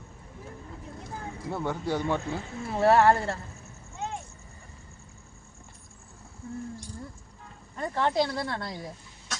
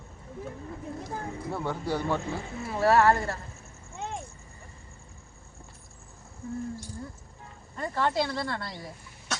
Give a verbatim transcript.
என்ன வருது அது மாட்டுல ஆளுகிறாங்க. அது காட்டு யானை தானே. ஆனால் இது